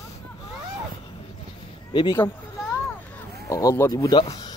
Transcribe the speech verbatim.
Baby, come. Oh Allah, ni budak.